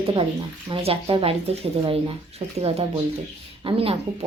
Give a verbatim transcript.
খেতে পারি না, মানে যাত্রার বাড়িতে খেতে পারি না, সত্যি কথা বলতে। আমি না খুব